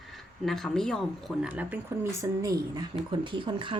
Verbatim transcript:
นะคะไม่ยอมคนอะแล้วเป็นคนมีเสน่ห์นะเป็นคนที่ค่อนข้าง